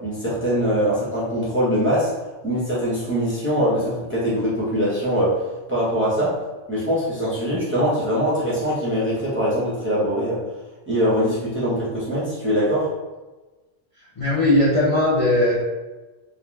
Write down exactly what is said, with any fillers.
une certaine, euh, un certain contrôle de masse ou une certaine soumission euh, de certaines catégories de population euh, par rapport à ça. Mais je pense que c'est un sujet justement qui est vraiment intéressant et qui mériterait par exemple d'être élaboré euh, et euh, rediscuté dans quelques semaines si tu es d'accord. Mais oui, il y a tellement de,